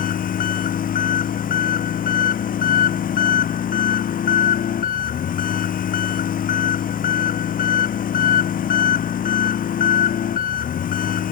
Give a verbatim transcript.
(no speech)